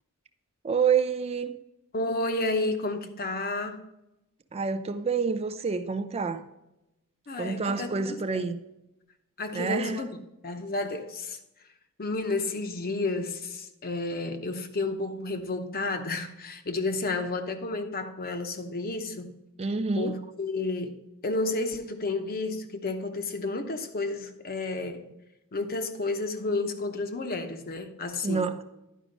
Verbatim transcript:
Oi! Oi, aí, como que tá? Ah, eu tô bem, e você? Como tá? Ah, Como estão aqui as tá coisas tudo por certo. aí? Aqui tá É? tudo bem, graças a Deus. Menina, esses dias é, eu fiquei um pouco revoltada. Eu digo assim, ah, eu vou até comentar com ela sobre isso, Uhum. porque eu não sei se tu tem visto que tem acontecido muitas coisas, é, muitas coisas ruins contra as mulheres, né? No- Assim.